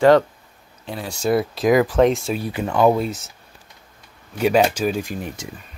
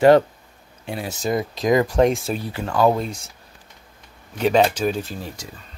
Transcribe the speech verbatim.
locked up in a secure place so you can always get back to it if you need to.